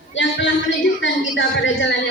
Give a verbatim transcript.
yang telah menunjukkan kita pada jalan